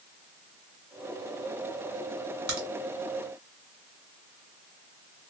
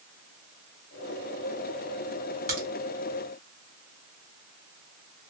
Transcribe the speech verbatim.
(no speech)